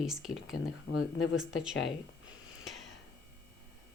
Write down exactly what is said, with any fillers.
скільки не вистачає.